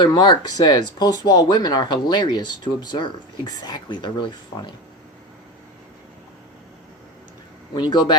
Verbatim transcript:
Mark says, post-wall women are hilarious to observe. Exactly, they're really funny. When you go back